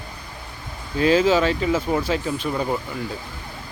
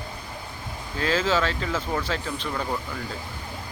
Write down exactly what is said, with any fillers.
ഏത് വെറൈറ്റി ഉള്ള സ്പോർട്സ് ഐറ്റംസും ഇവിടെ ഉണ്ട്.